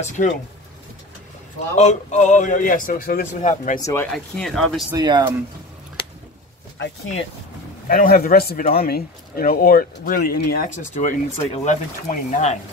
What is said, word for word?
That's cool. Oh, oh, no, yeah. So, so this is what happened, right? So I, I can't obviously, um, I can't. I don't have the rest of it on me, you know, or really any access to it, and it's like eleven twenty-nine.